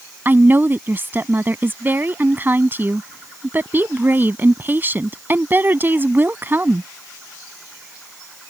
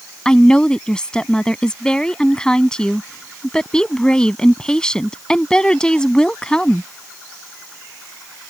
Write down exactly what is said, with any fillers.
I know that your stepmother is very unkind to you, but be brave and patient, and better days will come."